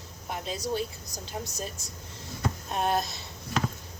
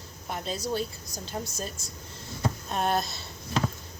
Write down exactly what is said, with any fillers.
five days a week, sometimes six. Uh,